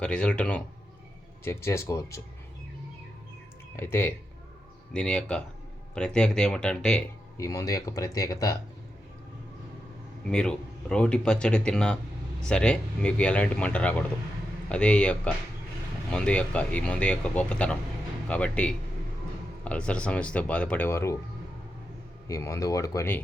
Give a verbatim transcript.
రిజల్ట్ను check చేసుకోవచ్చు. అయితే దీని యొక్క ప్రత్యేకత ఏమిటంటే, ఈ మందు యొక్క ప్రత్యేకత, మీరు రోటి పచ్చడి తిన్నా సరే మీకు ఎలాంటి మంట రాకూడదు. అదే ఈ యొక్క మందు యొక్క ఈ మందు యొక్క గొప్పతనం. కాబట్టి అల్సర్ సమస్యతో బాధపడేవారు ఈ మందు వాడుకొని